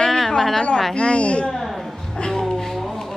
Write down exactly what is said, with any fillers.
มาแล้วขายให้